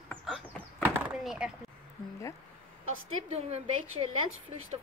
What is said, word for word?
Ik ben hier echt... Ja. Als tip doen we een beetje lensvloeistof